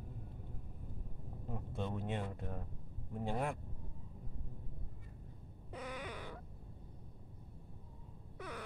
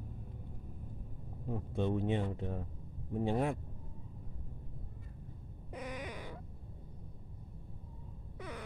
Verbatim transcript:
Oh, baunya udah menyengat.